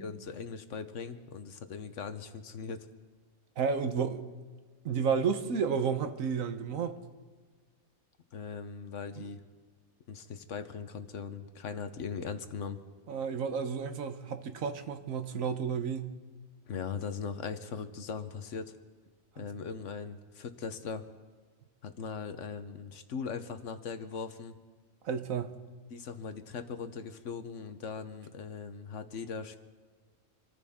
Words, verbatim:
dann so Englisch beibringen und es hat irgendwie gar nicht funktioniert. Hä, und wo, die war lustig, aber warum habt ihr die dann gemobbt? Ähm, weil die uns nichts beibringen konnte und keiner hat die irgendwie ernst genommen. Ah, ihr wart also einfach, habt ihr Quatsch gemacht und war zu laut oder wie? Ja, da sind auch echt verrückte Sachen passiert. Ähm, irgendein Viertklässler hat mal ähm, einen Stuhl einfach nach der geworfen. Alter. Die ist auch mal die Treppe runtergeflogen und dann ähm, hat jeder